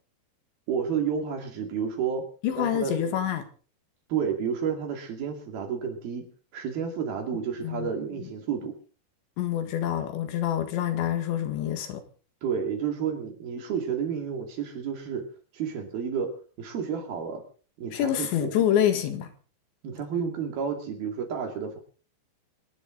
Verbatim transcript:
我说的优化是指，比如说优化它的解决让它的方案。对，比如说让它的时间复杂度更低，时间复杂度就是它的运行速度。嗯，我知道了，我知道，我知道你大概说什么意思了。对，也就是说你，你数学的运用其实就是去选择一个你数学好了，你是一个才会去，辅助类型吧？你才会用更高级，比如说大学的方